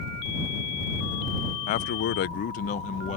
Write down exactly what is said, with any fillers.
Afterward, I grew to know him well.